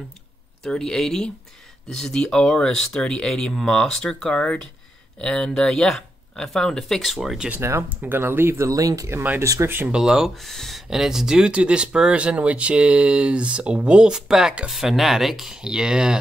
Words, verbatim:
thirty eighty. This is the Aorus thirty eighty MasterCard, and uh, yeah, I found a fix for it just now. I'm gonna leave the link in my description below, and it's due to this person, which is Wolfpack Fanatic. Yeah.